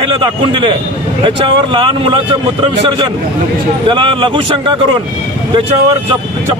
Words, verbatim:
दाखवून दिले। त्याच्यावर लहान मुलाचं मूत्रविसर्जन त्याला लघुशंका करून त्याच्यावर